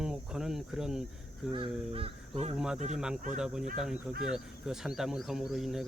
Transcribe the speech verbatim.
하는 그런 그, 그 우마들이 많고 하다 보니까 거기에 그 산다물 험으로 인해